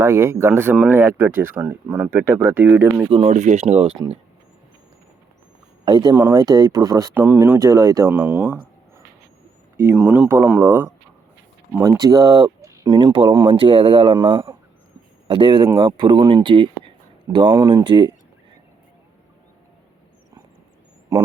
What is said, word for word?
అలాగే గంట సింబల్ని యాక్టివేట్ చేసుకోండి. మనం పెట్టే ప్రతి వీడియో మీకు నోటిఫికేషన్గా వస్తుంది. అయితే మనమైతే ఇప్పుడు ప్రస్తుతం మినుము చేలో అయితే ఉన్నాము. ఈ మినుము పొలంలో మంచిగా మినుము పొలం మంచిగా ఎదగాలన్నా, అదేవిధంగా పురుగు నుంచి, దోమ నుంచి